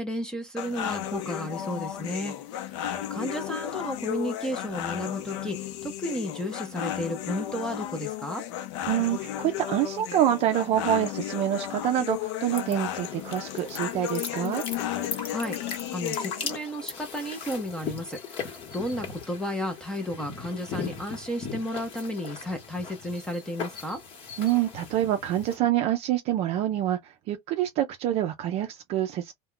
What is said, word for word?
練習するのは効果がありそうですね。患者さんとのコミュニケーションを学ぶとき、特に重視されているポイントはどこですか？うん、こういった安心感を与える方法や説明の仕方など、どの点について詳しく知りたいですか？はい、あの説明の仕方に興味があります。どんな言葉や態度が患者さんに安心してもらうためにさ大切にされていますか？うん、例えば患者さんに安心してもらうには、ゆっくりした口調で分かりやすく説